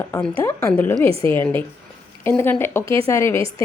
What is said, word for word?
అంతా అందులో వేసేయండి. ఎందుకంటే ఒకేసారి వేస్తే